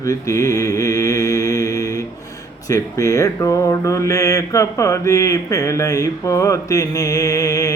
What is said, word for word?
వితి చెప్పేటోడు లేక పది పెళ్ళైపోతినే.